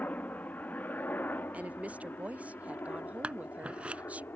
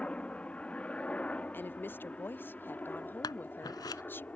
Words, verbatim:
And if Mister Boyce had gone home with her, she